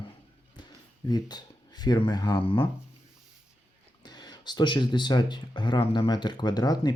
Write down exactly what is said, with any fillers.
від фірми Gamma. сто шістдесят грам на метр квадратний.